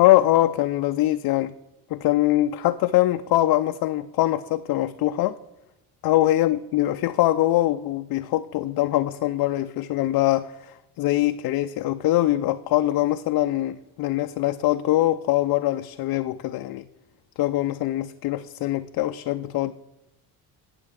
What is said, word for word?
اه اه كان لذيذ يعني. وكان حتى فاهم القاعة بقى، مثلا القاعة نفسها بتبقى مفتوحة، أو هي بيبقى في قاعة جوه وبيحطوا قدامها مثلا بره يفرشوا جنبها زي كراسي أو كده، وبيبقى القاعة اللي جوه مثلا للناس اللي عايز تقعد جوه، وقاعة بره للشباب وكده يعني. بتبقى جوه مثلا الناس الكبيرة في السن وبتاع، والشباب بتقعد